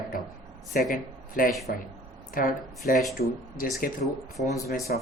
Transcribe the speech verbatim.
Laptop. Second, flash file. Third, flash tool, जिसके through phones में